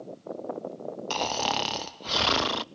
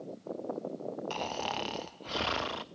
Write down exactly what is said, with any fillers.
(no speech)